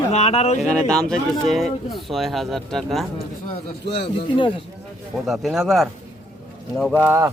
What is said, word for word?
এখানে দাম চাইতেছে ছয় হাজার টাকা। তিন হাজার নৌকা